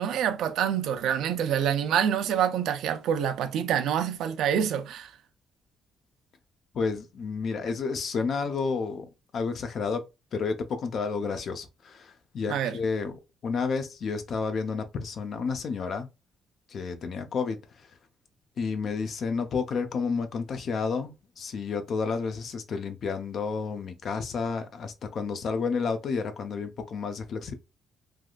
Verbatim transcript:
No era para tanto realmente, o sea, el animal no se va a contagiar por la patita, no hace falta eso. Pues mira, eso es- suena algo, algo exagerado, pero yo te puedo contar algo gracioso. A Ya ver, que una vez yo estaba viendo una persona, una señora que tenía COVID y me dice, no puedo creer cómo me he contagiado si yo todas las veces estoy limpiando mi casa hasta cuando salgo en el auto y era cuando había un poco más de flexibilidad